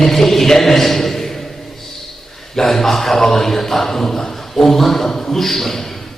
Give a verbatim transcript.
Etkilemez. Yani akrabalarıyla tartımla, onlarla konuşmayın.